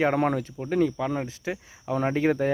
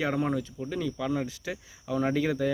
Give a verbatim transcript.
அடமானம் வச்சு போட்டு நீங்கள் பணம் அடிச்சுட்டு அவன் நடிக்கிற தயார்